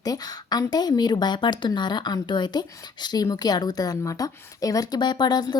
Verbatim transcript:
అంటే మీరు భయపడుతున్నారా అంటూ అయితే శ్రీముఖి అడుగుతుంది అనమాట. ఎవరికి భయపడదు